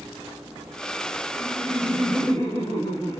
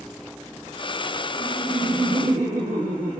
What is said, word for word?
(no speech)